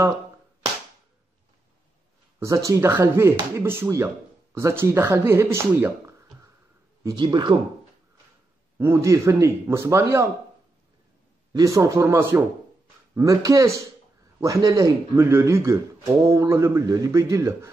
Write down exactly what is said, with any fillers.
زاد تيدخل فيه غير بشويه، زاد تيدخل فيه غير بشويه. يجيب لكم مدير فني من اسبانيا لي سون فورماسيون ما كاش، وحنا لاهين من لا ليغ او والله لا من لا اللي بايدين له